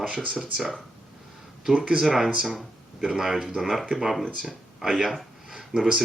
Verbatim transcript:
в наших серцях. Турки з іранцями пірнають в Донер-кебабниці, а я на висоті